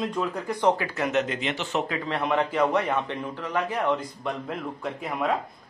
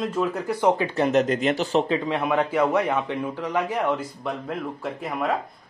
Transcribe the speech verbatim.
जोड़ करके सॉकेट के अंदर दे दिए। तो सॉकेट में हमारा क्या हुआ, यहाँ पे न्यूट्रल आ गया और इस बल्ब में लूप करके हमारा